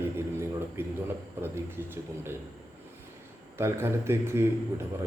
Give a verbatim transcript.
നിങ്ങളുടെ പിന്തുണ പ്രതീക്ഷിച്ചുകൊണ്ട് തൽക്കാലത്തേക്ക് വിട പറയും.